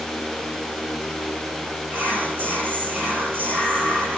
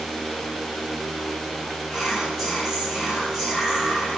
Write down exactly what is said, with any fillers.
Helter Skelter.